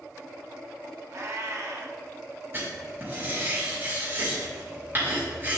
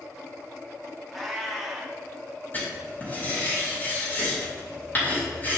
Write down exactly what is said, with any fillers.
(no speech)